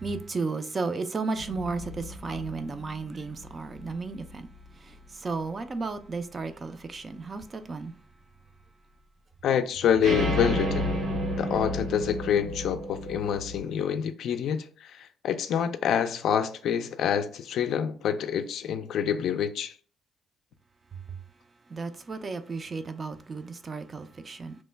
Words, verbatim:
Me too. So it's so much more satisfying when the mind games are the main event. So what about the historical fiction? How's that one? It's really well written. The author does a great job of immersing you in the period. It's not as fast paced as the thriller, but it's incredibly rich. That's what I appreciate about good historical fiction.